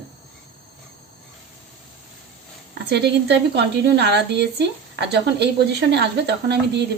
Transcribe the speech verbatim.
আচ্ছা, এটা কিন্তু আমি কন্টিনিউ নাড়া দিয়েছি, আর যখন এই পজিশনে আসবে তখন আমি দিয়ে দেব